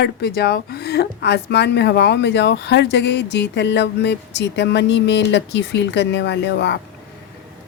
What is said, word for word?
पहाड़ पे जाओ, आसमान में, हवाओं में जाओ, हर जगह जीत है। लव में जीत है, मनी में लकी फील करने वाले हो आप।